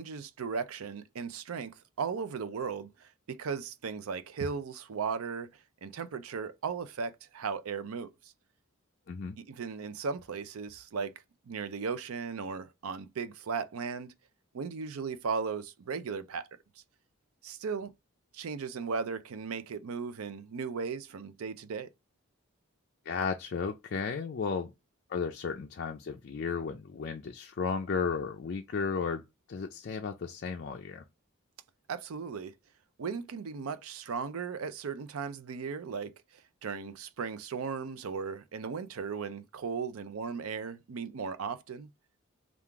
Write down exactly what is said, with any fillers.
changes direction and strength all over the world because things like hills, water, and temperature all affect how air moves. Hmm. Even in some places, like near the ocean or on big flat land, wind usually follows regular patterns. Still, changes in weather can make it move in new ways from day to day. Gotcha. Okay. Well, are there certain times of year when wind is stronger or weaker, or does it stay about the same all year? Absolutely. Wind can be much stronger at certain times of the year, like during spring storms or in the winter when cold and warm air meet more often.